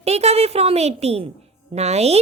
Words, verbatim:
Take away from eighteen. nine